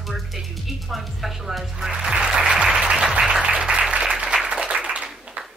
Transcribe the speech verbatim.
work. They do equine specialized work.